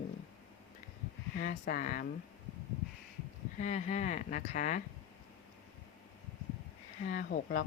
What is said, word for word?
ห้าสามห้าห้านะคะห้าหกแล้ว